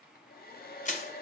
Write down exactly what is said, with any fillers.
(no speech)